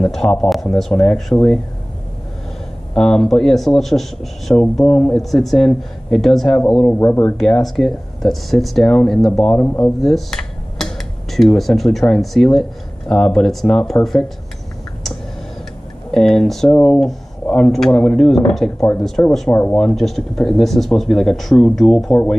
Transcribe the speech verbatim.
the top off on this one actually. Um, but yeah, so let's just, so boom, it sits in. It does have a little rubber gasket that sits down in the bottom of this to essentially try and seal it, uh, but it's not perfect. And so I'm, what I'm going to do is I'm going to take apart this TurboSmart one just to compare. This is supposed to be like a true dual port way